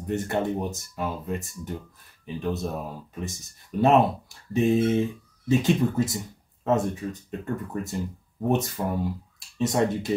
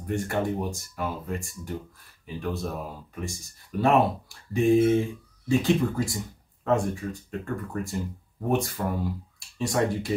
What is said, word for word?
basically what uh, vets do in those um, places. Now they they keep recruiting. That's the truth. They keep recruiting both from inside U K